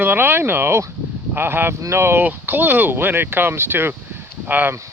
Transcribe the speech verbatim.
that I know, I have no clue when it comes to um,